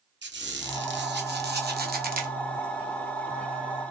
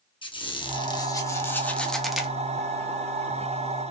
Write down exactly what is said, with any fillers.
(no speech)